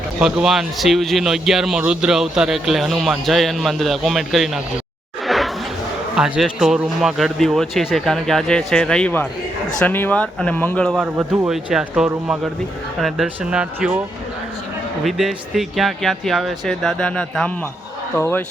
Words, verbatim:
ભગવાન શિવજીનો અગિયારમો રુદ્ર અવતાર એટલે હનુમાન. જય હનુમાન દાદા કોમેન્ટ કરી નાખજો. આજે સ્ટોર રૂમમાં ગળદી ઓછી છે કારણ કે આજે છે રવિવાર, શનિવાર અને મંગળવાર વધુ હોય છે આ સ્ટોર રૂમમાં ગળદી. અને દર્શનાર્થીઓ વિદેશથી ક્યાં ક્યાંથી આવે છે દાદાના ધામમાં, તો અવશ્ય